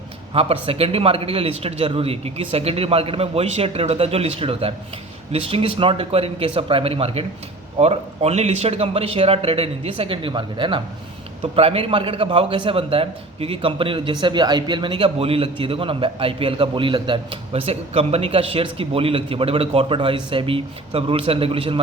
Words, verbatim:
हाँ, पर secondary market के लिए लिस्टेड जरूरी है, क्योंकि सेकेंडरी मार्केट में वही शेयर ट्रेड होता है जो लिस्टेड होता है। Listing is not require in case of primary market, और only listed company share are traded in the secondary market, है ना। तो प्राइमरी मार्केट का भाव कैसे बनता है, क्योंकि कंपनी जैसे अभी आईपीएल में नहीं क्या बोली लगती है, देखो ना आईपीएल का बोली लगता है, वैसे कंपनी का शेयर्स की बोली लगती है। बड़े बड़े कॉर्पोरेट वाइज सेबी सब रूल्स एंड रेगुलेशन